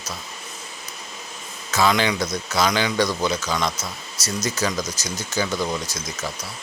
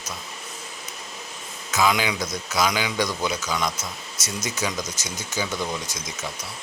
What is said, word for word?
കാണേണ്ടത് കാണേണ്ടതുപോലെ കാണാത്ത, ചിന്തിക്കേണ്ടത് ചിന്തിക്കേണ്ടതുപോലെ ചിന്തിക്കാത്ത